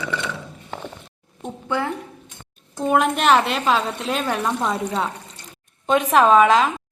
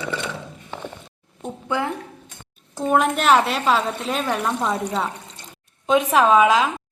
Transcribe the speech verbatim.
ഉപ്പ്, കൂളൻ്റെ അതേ പാകത്തിലെ വെള്ളം പാരുക. ഒരു സവാള,